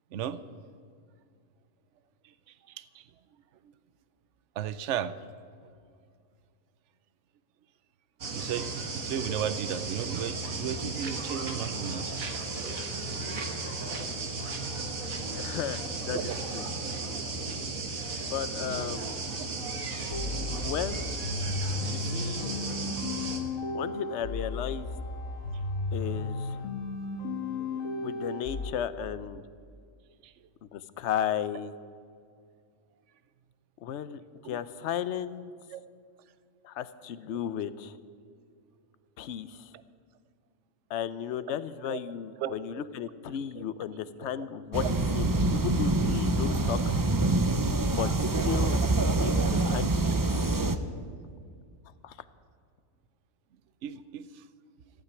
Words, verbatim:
You know, as a child, you said today we never did that. You know, we were, we were too busy chasing monkeys. That is true. But um, well, you see, one thing I realized is with the nature and the sky, well, their silence has to do with peace. And you know that is why you, when you look at a tree, you understand what it is. Even if trees don't talk, but still you understand. If if